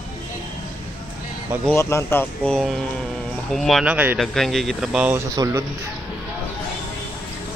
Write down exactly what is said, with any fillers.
Maghuwat lang ta kung mahuma na kay daghan kay gitrabaho sa sulod.